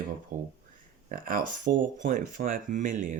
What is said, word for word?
Liverpool. Now, out of four point five million